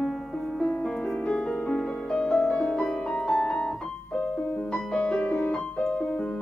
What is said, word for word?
(no speech)